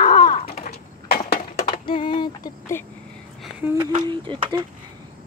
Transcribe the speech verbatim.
Ah.